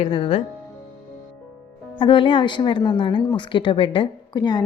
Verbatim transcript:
വരുന്നത്. അതുപോലെ ആവശ്യം വരുന്ന ഒന്നാണ് മോസ്കിറ്റോ ബെഡ്. കുഞ്ഞാൻ